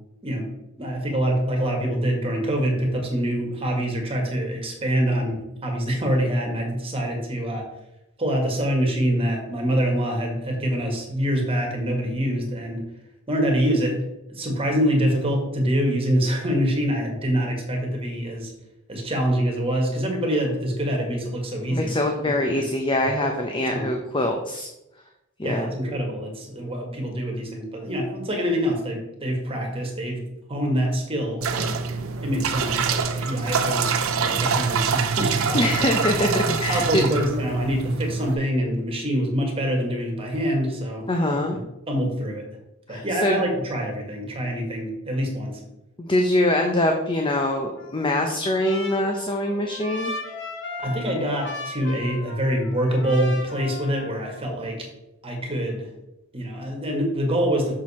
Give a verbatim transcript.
you know, I think a lot of like a lot of people did during COVID, picked up some new hobbies or tried to expand on hobbies they already had, and I decided to, uh, pull out the sewing machine that my mother-in-law had had given us years back and nobody used, and learned how to use it. It's surprisingly difficult to do using the sewing machine. I did not expect it to be as as challenging as it was because everybody that is good at it makes it look so easy. Makes it look very easy. Yeah, I have an aunt So, who quilts. yeah, Yeah. it's incredible. It's what people do with these things, but, you know, it's like anything else. They've they've practiced, they've honed that skill, so it makes sense, but, yeah, I I was I was definitely household Did chores, you know, I need to fix something, and the machine was much better than doing it by hand, so, you uh-huh. know, stumbled through it. But, yeah, I I So like to try everything, try anything at least once. did you end up, you know, mastering the sewing machine? I think I got to a a very workable place with it where I felt like I could, you know and and the goal was to